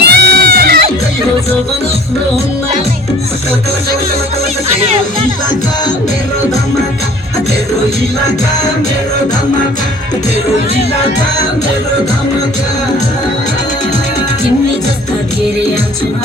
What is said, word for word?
Give me just a giddy